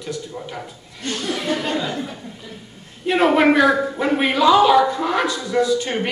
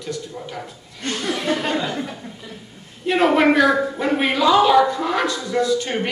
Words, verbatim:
Just two times. You know, when we're when we allow our consciousness to be